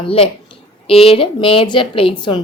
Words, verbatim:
അല്ലേ? ഏഴ് major plates ഉണ്ട്.